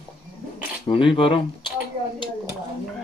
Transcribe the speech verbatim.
नहीं पा रहा हूँ।